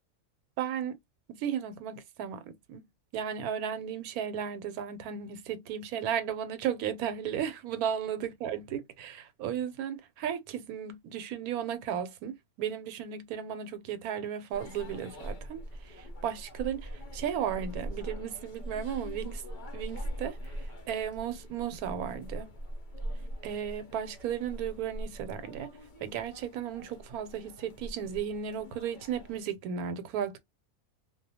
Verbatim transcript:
Ben zihin okumak istemezdim. Yani öğrendiğim şeyler de zaten hissettiğim şeyler de bana çok yeterli. Bunu anladık artık. O yüzden herkesin düşündüğü ona kalsın. Benim düşündüklerim bana çok yeterli ve fazla bile zaten. Başkaları şey vardı, bilir misin bilmiyorum ama Wings, Wings'te e, Mus- Musa vardı. E, başkalarının duygularını hissederdi. Ve gerçekten onu çok fazla hissettiği için, zihinleri okuduğu için hep müzik dinlerdi. Kulaklık